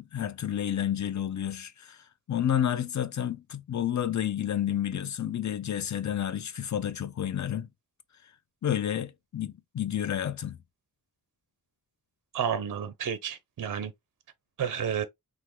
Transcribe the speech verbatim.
Her türlü eğlenceli oluyor. Ondan hariç zaten futbolla da ilgilendim biliyorsun. Bir de C S'den hariç FIFA'da çok oynarım. Böyle gi- gidiyor hayatım. Anladım, peki. Yani, eee,